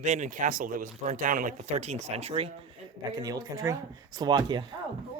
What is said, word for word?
abandoned castle that was burnt down in like the thirteenth century back in the old country. Slovakia. Oh, cool.